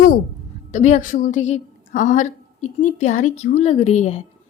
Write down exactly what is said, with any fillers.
तभी अक्षु बोलती कि यार इतनी प्यारी क्यों लग रही है।